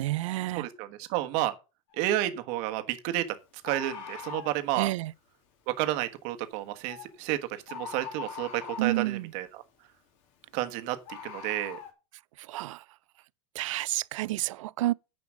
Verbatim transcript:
そうねですよね。しかも、まあ、エーアイ の方が、ま、ビッグデータ使えるんで、その場で、まえ。えあ、え。分からないところとかを、ま、先生生徒が質問されても、その場で答えられるみうん。たいな感じになっていくので。わあ、確かにそうか